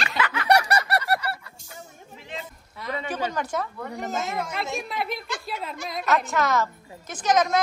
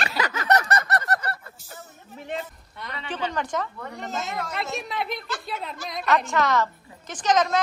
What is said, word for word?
क्यों कौन मर्चा? अच्छा, किसके घर में?